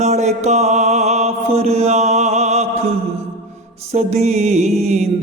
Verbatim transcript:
ਨਾਲੇ ਕਾਫਰ ਆਖ ਸਦੀਂ